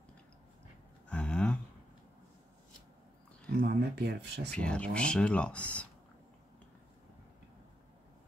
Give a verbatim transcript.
E. Mamy pierwsze słowo. Pierwszy los.